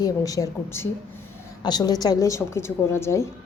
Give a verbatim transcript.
এবং শেয়ার করছি। আসলে চাইলে সব কিছু করা যায়।